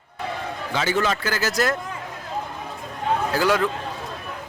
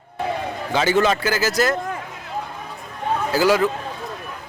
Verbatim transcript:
গাড়িগুলো আটকে রেখেছে, এগুলো